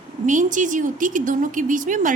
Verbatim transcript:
main चीज़ ये होती है कि दोनों के बीच में